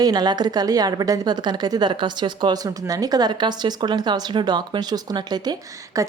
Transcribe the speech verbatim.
ఈ నెలాఖరి కాలి ఆడబిడ్డ నిధి పథకానికి అయితే దరఖాస్తు చేసుకోవాల్సి ఉంటుందండి. ఇక దరఖాస్తు చేసుకోవడానికి అవసరమైన డాక్యుమెంట్స్ చూసుకున్నట్లయితే